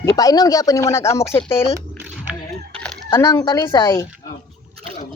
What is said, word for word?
Gipainom gyapon nimo nag-amoxicillin? Anang talisay?